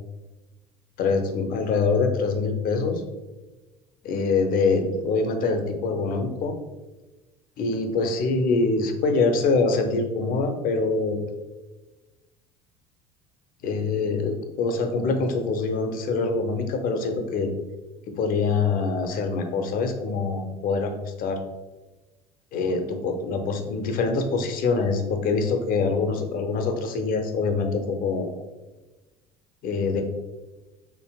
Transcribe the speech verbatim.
tres, alrededor de tres mil pesos, eh, de, obviamente del tipo económico. Y pues sí, sí puede llegarse a sentir cómoda, pero eh, o sea, cumple con su función de ser ergonómica, pero siento que, que podría ser mejor, ¿sabes? Como poder ajustar eh, tu po- la pos- diferentes posiciones, porque he visto que algunos, algunas otras sillas, obviamente un poco eh, de